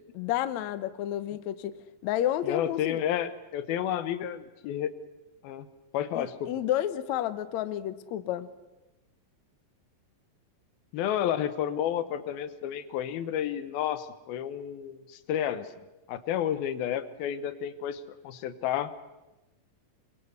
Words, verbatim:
danada quando eu vi que eu tinha. Daí ontem eu, eu consegui. Tenho, é, eu tenho uma amiga que. Ah, pode falar, desculpa. Em dois. Fala da tua amiga, desculpa. Não, ela reformou um apartamento também em Coimbra e, nossa, foi um estresse. Até hoje ainda é, porque ainda tem coisa para consertar.